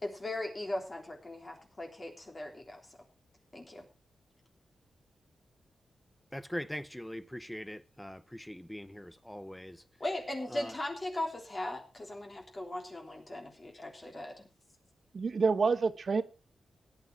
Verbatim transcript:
it's very egocentric and you have to placate to their ego. So thank you. That's great. Thanks, Julie. Appreciate it. Uh, appreciate you being here as always. Wait, and did uh, Tom take off his hat? Because I'm going to have to go watch you on LinkedIn if you actually did. You, there was a train